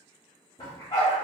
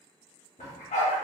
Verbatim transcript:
(no speech)